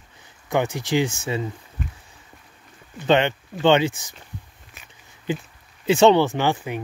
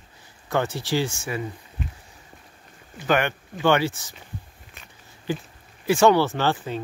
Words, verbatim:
cottages, and but but it's it it's almost nothing.